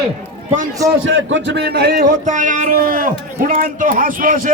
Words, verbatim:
पाँच सौ से कुछ भी नहीं होता यारो, उड़ान तो हौसलों से